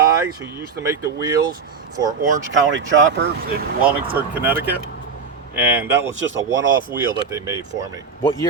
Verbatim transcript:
guys who used to make the wheels for Orange County Choppers in Wallingford, Connecticut. And that was just a one-off wheel that they made for me. What year?